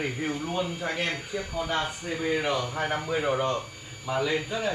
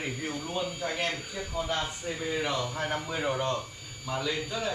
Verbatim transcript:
review luôn cho anh em chiếc Honda xê bê rờ hai trăm năm mươi R R mà lên rất là